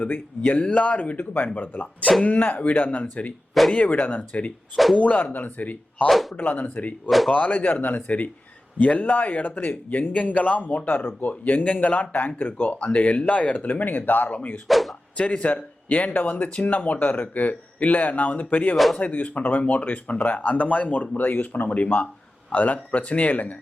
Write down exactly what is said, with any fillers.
எல்லார் வீட்டுக்கும் பயன்படுத்தலாம். சின்ன வீடாக இருந்தாலும் சரி, பெரிய வீடாக இருந்தாலும் சரி, ஸ்கூலாக இருந்தாலும் சரி, ஹாஸ்பிட்டலாக இருந்தாலும் சரி, ஒரு காலேஜாக இருந்தாலும் சரி, எல்லா இடத்துலையும் எங்கெங்கெல்லாம் மோட்டார் இருக்கோ, எங்கெங்கெல்லாம் டேங்க் இருக்கோ, அந்த எல்லா இடத்துலையுமே நீங்கள் தாராளமாக யூஸ் பண்ணலாம். சரி சார், என்கிட்ட வந்து சின்ன மோட்டார் இருக்குது, இல்லை நான் வந்து பெரிய விவசாயத்துக்கு யூஸ் பண்ணுற மாதிரி மோட்டர் யூஸ் பண்ணுறேன், அந்த மாதிரி மோட்டருக்கு மட்டும் தான் யூஸ் பண்ண முடியுமா? அதெல்லாம் பிரச்சனையே இல்லைங்க.